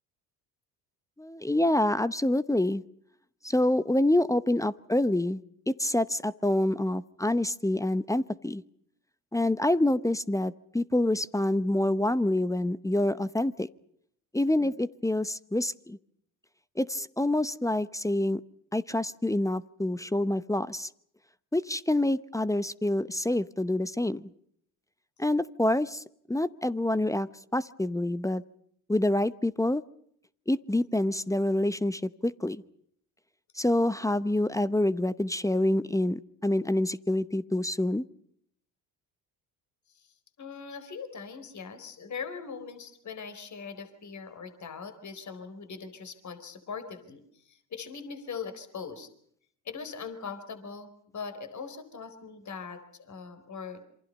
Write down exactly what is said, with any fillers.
Well, yeah, absolutely. So when you open up early, it sets a tone of honesty and empathy. And I've noticed that people respond more warmly when you're authentic, even if it feels risky. It's almost like saying, I trust you enough to show my flaws, which can make others feel safe to do the same. And of course, not everyone reacts positively, but with the right people, it deepens the relationship quickly. So, have you ever regretted sharing in, I mean, an insecurity too soon? Mm, a few times, yes. There were moments when I shared a fear or doubt with someone who didn't respond supportively, which made me feel exposed. It was uncomfortable, but it also taught me that, um, or